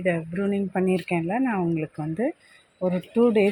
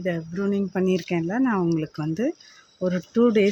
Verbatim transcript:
இதை ப்ரூனிங் பண்ணியிருக்கேன்ல, நான் உங்களுக்கு வந்து ஒரு டூ டேஸ்